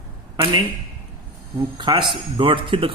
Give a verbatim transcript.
અને હું ખાસ દોઢથી